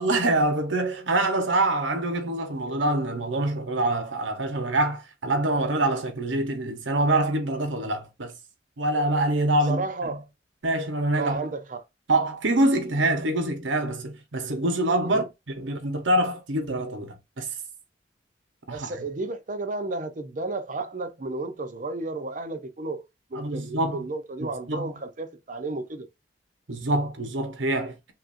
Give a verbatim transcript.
والله يا كنت انا انا صراحه أنا عندي وجهه نظر في الموضوع ده، ان الموضوع مش معتمد على على فشل ونجاح، على قد ما هو معتمد على سيكولوجيه الانسان، هو بيعرف يجيب درجات ولا لا بس، ولا بقى ليه دعوه بال بصراحة فاشل ولا اه ناجح. عندك حق. اه في جزء اجتهاد، في جزء اجتهاد بس، بس الجزء الاكبر بيبقى انت بتعرف تجيب درجات ولا لا بس. بس صراحه دي محتاجة بقى انها تتبنى في عقلك من وانت صغير، واهلك يكونوا آه، مهتمين بالظبط بالنقطة دي وعندهم بالظبط خلفية في التعليم وكده. بالظبط بالظبط هي